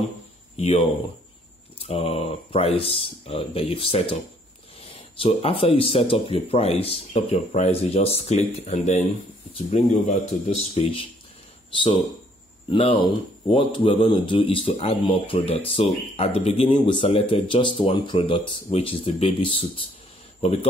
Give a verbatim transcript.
your uh, price uh, that you've set up. So after you set up your price, up your price, you just click and then to bring you over to this page. So now what we're going to do is to add more products. So at the beginning we selected just one product, which is the baby suit, but because